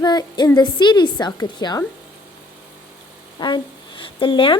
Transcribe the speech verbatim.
in the series socket here, and the lamp